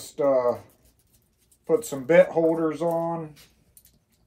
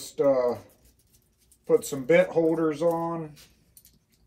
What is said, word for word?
Just uh, put some bit holders on.